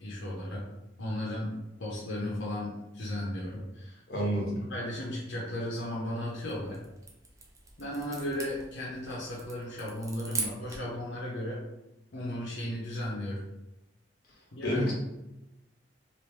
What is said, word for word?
iş olarak. Onların postlarını falan düzenliyorum. Anladım. Paylaşım çıkacakları zaman bana atıyorlar. Ben ona göre kendi taslaklarım, şablonlarım var. O şablonlara göre onun şeyini düzenliyorum. Benim Yarın